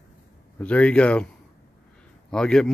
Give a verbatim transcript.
There you go. I'll get more.